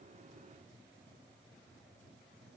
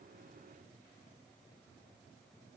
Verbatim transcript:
(no speech)